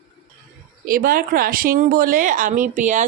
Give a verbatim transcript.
এবার ক্রাশিং বলে আমি পেঁয়াজ